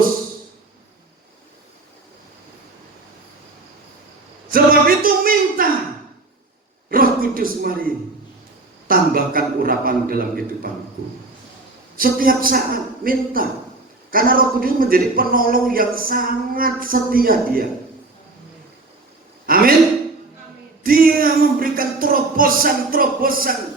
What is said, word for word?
Sebab itu minta Roh Kudus mari tambahkan urapan dalam kehidupanku. Setiap saat minta. Karena Roh Kudus menjadi penolong yang sangat setia dia. Amin. Dia memberikan terobosan-terobosan